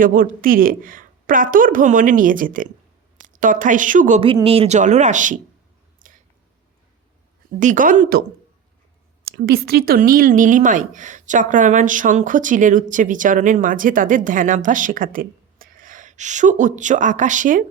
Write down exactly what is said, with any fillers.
তীরে প্রাতর ভ্রমণে নিয়ে যেতেন। তথায় সুগভীর নীল জলরাশি, দিগন্ত বিস্তৃত নীল নীলিমায় চক্রায়মান শঙ্খ চিলের উচ্চে বিচরণের মাঝে তাদের ধ্যানাভ্যাস শেখাতেন। সুউচ্চ আকাশে